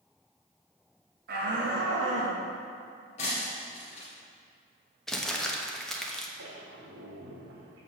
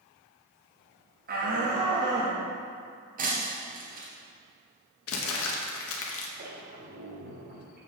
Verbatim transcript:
(no speech)